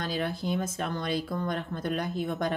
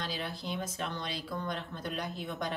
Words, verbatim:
अस्सलामुअलैकुम वरहमतुल्लाहि वबरकातुहू।